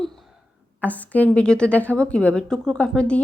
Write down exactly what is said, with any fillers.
আজকের ভিডিওতে দেখাবো কিভাবে টুকরো কাপড় দিয়ে